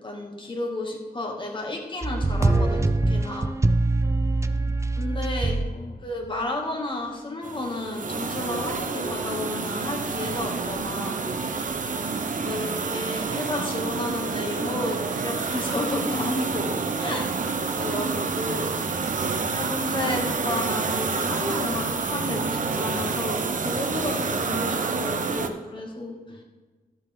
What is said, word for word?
약간 기르고 싶어. 내가 읽기는 잘하거든, 걔가. 근데 그 말하거나 쓰는 거는 점수가 하나씩 가다 보면 할 기회가 없잖아. 이렇게 회사 지원하는데 영어로 이렇게 적은 거 아니고. 근데 그거